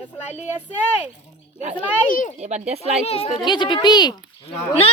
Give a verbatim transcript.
দেশলাই লই আছে দেশলাই এবার দেশলাই কি যে পিপি না